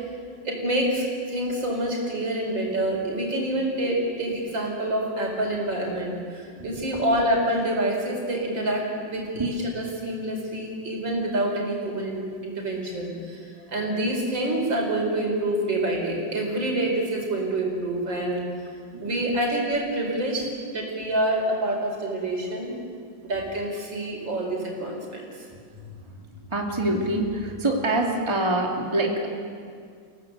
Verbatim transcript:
It makes things so much clear and better. We can even take, take example of Apple environment. You see, all Apple devices they interact with each other seamlessly, even without any human in- intervention. And these things are going to improve day by day. Every day, this is going to improve, and we, I think, we are privileged that we are a part of generation that can see all these advancements. Absolutely. So as uh, like